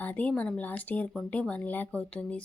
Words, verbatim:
అదే మనం last year కొంటే వన్ ల్యాక్ అవుతుంది.